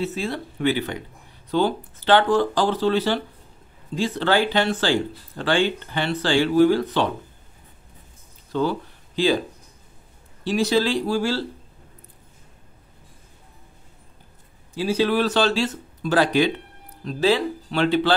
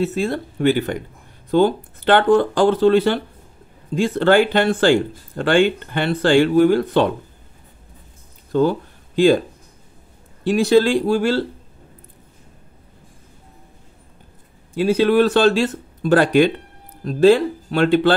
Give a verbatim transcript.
this is verified. So start our solution. This right hand side, right hand side we will solve. So here initially we will initially we will solve this bracket, then multiply